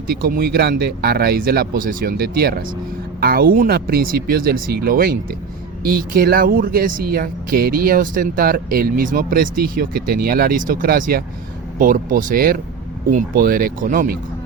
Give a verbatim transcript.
muy grande a raíz de la posesión de tierras, aún a principios del siglo veinte, y que la burguesía quería ostentar el mismo prestigio que tenía la aristocracia por poseer un poder económico.